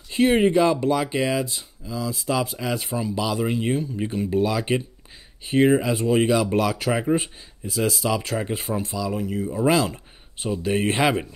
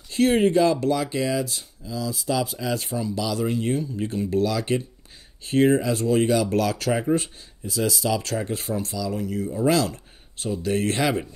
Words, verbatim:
Here you got block ads, uh, stops ads from bothering you. You can block it. Here as well, you got block trackers. It says stop trackers from following you around. So there you have it.